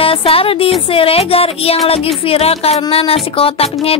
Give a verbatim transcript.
Dasar di Siregar yang lagi viral karena nasi kotaknya